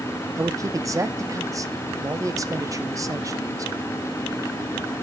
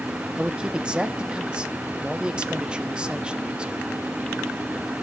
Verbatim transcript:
I would keep exact accounts of all the expenditure and such things.